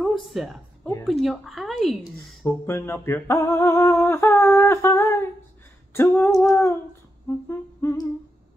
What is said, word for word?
Joseph, open yes. your eyes. Open up your eyes to a world. Mm-hmm.